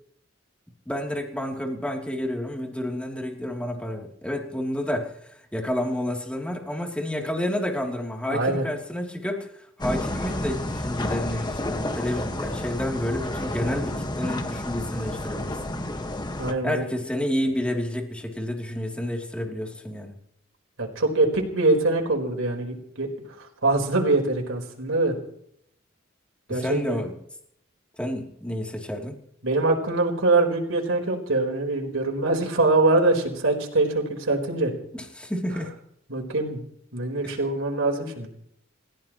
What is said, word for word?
Ben direkt banka bankaya geliyorum. Müdürümden direkt diyorum bana para ver. Evet, bunda da yakalanma olasılığın var ama seni yakalayanı da kandırma. Hakim Aynen. karşısına çıkıp hakimin de düşüncelerini değiştirip şeyden böyle bütün genel bir kitlenin düşüncesini değiştirebilirsin. Aynen. Herkes seni iyi bilebilecek bir şekilde düşüncesini değiştirebiliyorsun yani. Ya çok epik bir yetenek olurdu yani. Fazla bir yetenek aslında. Evet. Gerçekten. Sen de o, sen neyi seçerdin? Benim aklımda bu kadar büyük bir yetenek yoktu ya. Böyle bir görünmezlik falan var da şimdi sen çıtayı çok yükseltince. Bakayım. Benim de bir şey bulmam lazım şimdi.